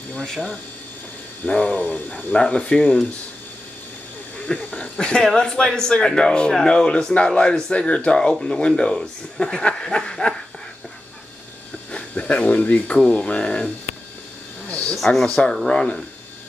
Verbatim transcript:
You want a shot? No, not LaFunes. Yeah, let's light a cigarette. No, shot. no, let's not light a cigarette till I open the windows. That wouldn't be cool, man. Right, I'm gonna start running.